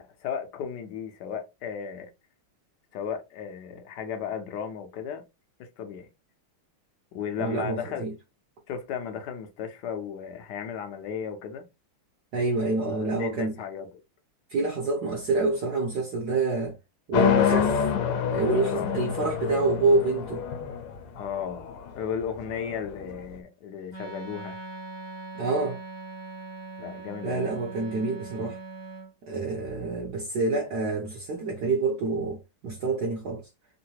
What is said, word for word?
سواء كوميدي، سواء آه سواء آه حاجة بقى دراما وكده، مش طبيعي. اه لا ولما هو دخل، خطير. شفت لما دخل المستشفى وهيعمل عملية وكده، ايوه ايوه اه لا كل هو الناس كان عيطت. في لحظات مؤثرة قوي بصراحة المسلسل ده. والمصيف واللحظات الفرح بتاعه هو وبنته. اه، والأغنية اللي اللي شغلوها، اه لا جامد لا لا أوي. هو كان جميل بصراحة. آه بس لا، آه، المسلسلات الأجنبية برضه مستوى تاني خالص.